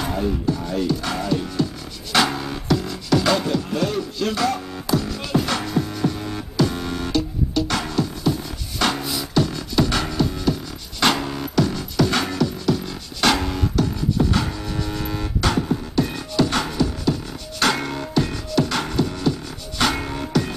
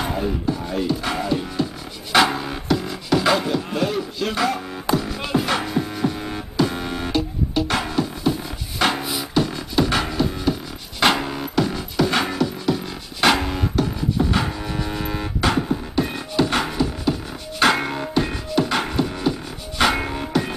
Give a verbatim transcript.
Ai, ai, ai. Ok, babe, şimdi bak.